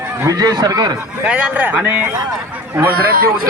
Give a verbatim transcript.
विजय सरगर आणि वज्राचे